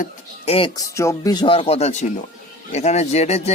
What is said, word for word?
x চব্বিশ হওয়ার কথা ছিল, এখানে জেড এর